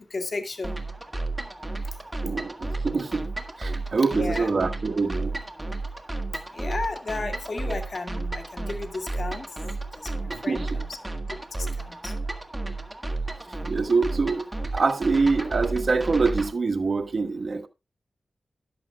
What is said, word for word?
Okay, section. I hope the Yeah. sessions are affordable. Yeah, that for you I can I can give you discounts. Because you're my friend, so I can give you discounts. Yeah, so so as a as a psychologist who is working in like